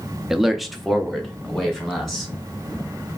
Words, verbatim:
It lurched forward, away from us.